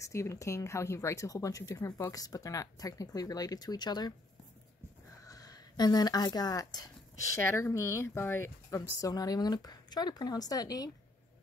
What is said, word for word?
Stephen King, how he writes a whole bunch of different books, but they're not technically related to each other. And then I got Shatter Me by, I'm still not even going to try to pronounce that name.